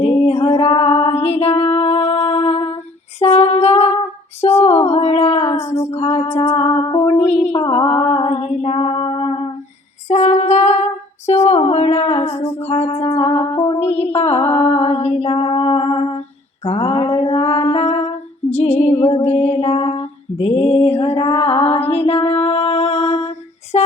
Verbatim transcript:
देह राहिला सांगा सोहळा सुखाचा कोणी पाहिला, सांगा सोहळा सुखाचा कोणी पाहिला. काळ आला जीव गेला देह राहिला.